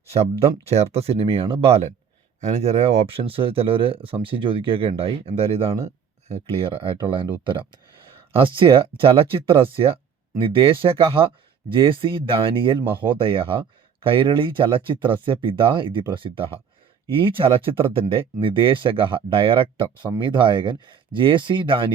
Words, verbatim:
ശബ്ദം ചേർത്ത സിനിമയാണ് ബാലൻ. അങ്ങനെ ചെറിയ ഓപ്ഷൻസ് ചിലവർ സംശയം ചോദിക്കുകയൊക്കെ ഉണ്ടായി. എന്തായാലും ഇതാണ് ക്ലിയർ ആയിട്ടുള്ള അതിൻ്റെ ഉത്തരം. അസ്യ ചലച്ചിത്രസ്യ നിദേശകഃ ജെ സി ഡാനിയൽ മഹോദയഃ കൈരളി ചലച്ചിത്രസ്യ പിതാ ഇതി പ്രസിദ്ധഃ. ഈ ചലച്ചിത്രത്തിൻ്റെ നിദേശകഃ ഡയറക്ടർ സംവിധായകൻ ജെ സി ഡാനിയൽ